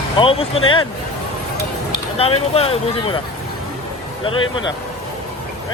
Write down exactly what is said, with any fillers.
Maubos mo na yan. Ang dami mo ba? Ubusin mo na. Laruin mo na.